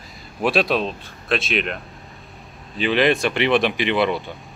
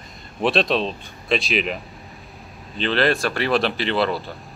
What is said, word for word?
Вот эта вот качеля является приводом переворота.